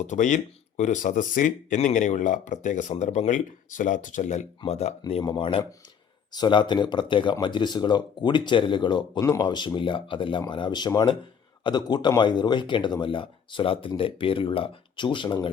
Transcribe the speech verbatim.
ഖുതുബയിൽ, ഒരു സദസ്സിൽ എന്നിങ്ങനെയുള്ള പ്രത്യേക സന്ദർഭങ്ങളിൽ സ്വലാത്ത് ചൊല്ലൽ മത നിയമമാണ്. സ്വലാത്തിന് പ്രത്യേക മജ്ലിസുകളോ കൂടിച്ചേരലുകളോ ഒന്നും ആവശ്യമില്ല. അതെല്ലാം അനാവശ്യമാണ്. അത് കൂട്ടമായി നിർവഹിക്കേണ്ടതുമല്ല. സ്വലാത്തിൻ്റെ പേരിലുള്ള ചൂഷണങ്ങൾ